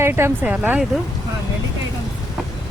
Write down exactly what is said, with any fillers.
Items ಅಲ್ಲ ಇದು?